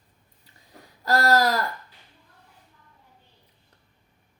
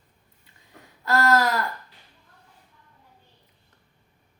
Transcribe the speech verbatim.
Uh,